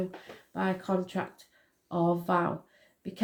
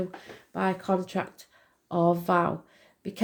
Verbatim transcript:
by contract or vow.